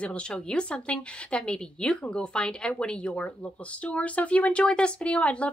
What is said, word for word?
able to show you something that maybe you can go find at one of your local stores. So if you enjoyed this video, I'd love